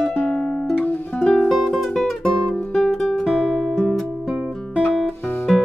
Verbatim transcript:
(no speech)